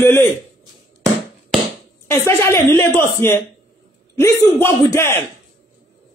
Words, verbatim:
lele. Especially in Lagos here. Listen, work with them.